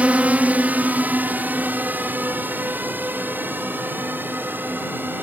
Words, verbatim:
(no speech)